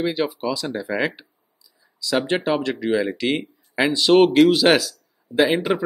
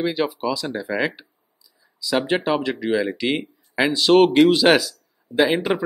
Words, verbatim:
image of cause and effect, subject-object duality, and so gives us the interpretation